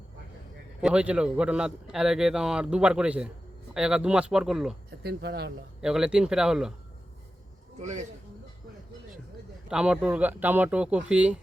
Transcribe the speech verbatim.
হয়েছিল ঘটনা এর আগে তোমার দুবার করেছে, এবার দু মাস পর করলো, তিন ফেরা হলো, এগুলো তিন ফেরা হলো। Tomato tomato copy